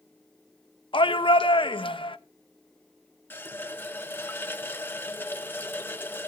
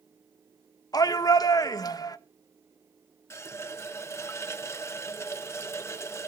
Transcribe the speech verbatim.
Are you ready?